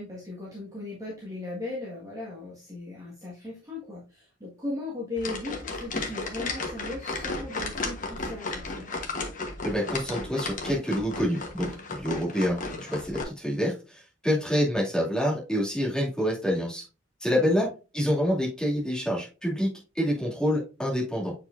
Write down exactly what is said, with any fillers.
Parce que quand on ne connaît pas tous les labels, heu, voilà, heu, c'est un sacré frein, quoi. Donc comment repérer vite ceux qui sont vraiment sérieux sans vérifier tout ça avec eux? Eh ben, concentre-toi sur quelques logos connus. Donc, Bio Européen, tu vois, c'est la petite feuille verte. Fairtrade, Max Havelaar et aussi Rainforest Alliance. Ces labels-là, ils ont vraiment des cahiers des charges publics et des contrôles indépendants.